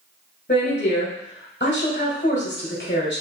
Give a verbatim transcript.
Benny dear, I shall have horses to the carriage.